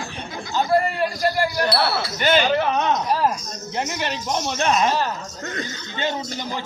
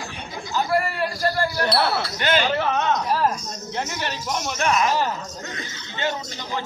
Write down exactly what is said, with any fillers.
எங்க கடைக்கு போகும்போது இதே ரூட்ல